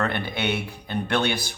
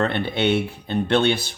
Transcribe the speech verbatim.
and egg and bilious